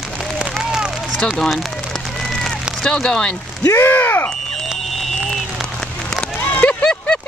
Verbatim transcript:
Still going. Still going. Yeah!